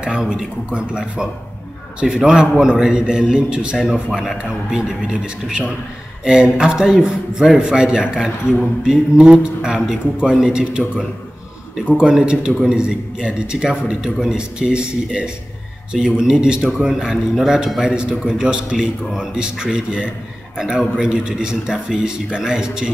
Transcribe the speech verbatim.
account with the KuCoin platform. So if you don't have one already, then link to sign up for an account will be in the video description. And after you've verified your account, you will be, need um, the KuCoin native token. The KuCoin native token is the, uh, the ticker for the token is K C S. So you will need this token, and in order to buy this token, just click on this trade here, and that will bring you to this interface. You can now exchange